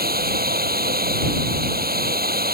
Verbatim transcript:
(no speech)